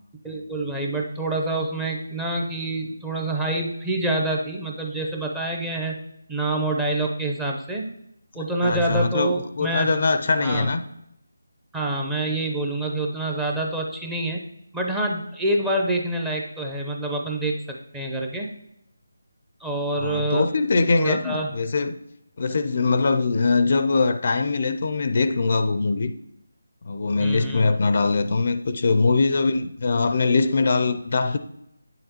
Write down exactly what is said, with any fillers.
बिल्कुल भाई, बट थोड़ा सा उसमें ना कि थोड़ा सा हाइप ही ज़्यादा थी, मतलब जैसे बताया गया है नाम और डायलॉग के हिसाब से, उतना अच्छा, ज़्यादा तो मतलब मैं, उतना ज़्यादा अच्छा नहीं है हाँ, ना? हाँ मैं यही बोलूँगा कि उतना ज़्यादा तो अच्छी नहीं है, बट हाँ एक बार देखने लायक तो है, मतलब अपन देख सकते हैं करके। और हाँ तो फिर देखेंगे। थोड़ा सा, वैसे वैसे ज- मतलब अ, जब टाइम मिले तो मैं देख लूंगा वो मूवी। वो मैं हम्म लिस्ट में हम्म, अपना डाल देता हूँ। मैं कुछ मूवीज अभी अ, अपने लिस्ट में डाल डाल